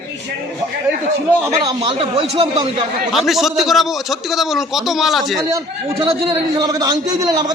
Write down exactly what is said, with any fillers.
আপনি সত্যি কথা সত্যি কথা বলুন, কত মাল আছে পৌঁছানোর জন্য আমাকে আনতেই দিলেন।